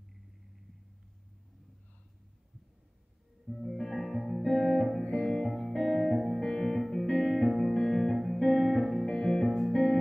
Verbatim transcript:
(no speech)